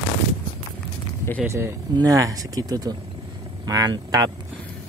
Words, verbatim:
Nah segitu tuh, mantap.